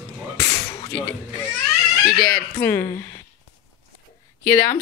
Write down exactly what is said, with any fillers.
You dead. You dead. Boom. Yeah, I'm